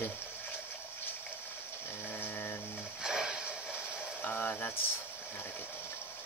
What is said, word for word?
And uh, that's not a good thing.